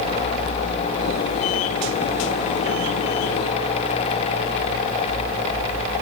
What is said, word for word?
(no speech)